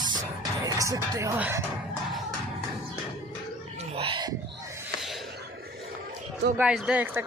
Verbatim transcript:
देख सकते हो। तो गाइस देख सकते